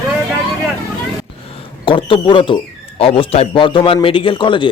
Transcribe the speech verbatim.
কর্তব্যরত অবস্থায় বর্ধমান মেডিকেল কলেজে